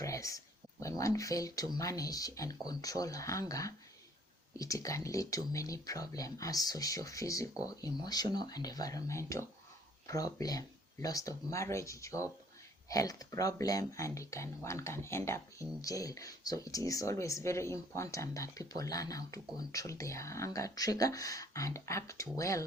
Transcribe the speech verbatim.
stress. When one fails to manage and control hunger, it can lead to many problems as social, physical, emotional, and environmental problems, loss of marriage, job, health problem, and it can one can end up in jail. So it is always very important that people learn how to control their hunger trigger and act well